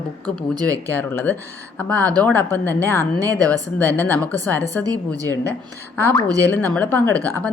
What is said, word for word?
Book പൂജ വയ്ക്കാറുള്ളത്. അപ്പോൾ അതോടൊപ്പം തന്നെ അന്നേ ദിവസം തന്നെ നമുക്ക് സരസ്വതി പൂജയുണ്ട്. ആ പൂജയിൽ നമ്മൾ പങ്കെടുക്കാം. അപ്പം